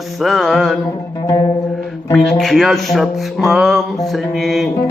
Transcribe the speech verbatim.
Sen milki yaşatmam seni.